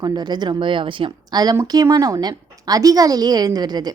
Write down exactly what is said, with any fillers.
கொண்டு வர்றது ரொம்பவே அவசியம். அதில் முக்கியமான ஒன்று அதிகாலையிலேயே எழுந்து விடுறது.